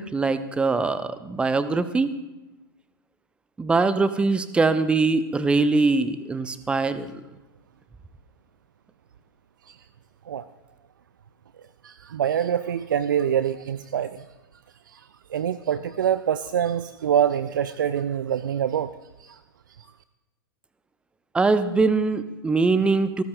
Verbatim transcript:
like uh, biography. Biographies can be really inspiring. One, biography can be really inspiring. Any particular persons you are interested in learning about? I've been meaning to